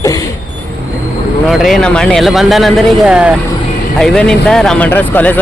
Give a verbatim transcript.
ನೋಡ್ರಿ ನಮ್ಮ ಅಣ್ಣ ಎಲ್ಲ ಬಂದಾನಂದ್ರೆ ಈಗ ಹೈವೇ ನಿಂತ ರಾಮನ್ ರಾಜ್ ಕಾಲೇಜ್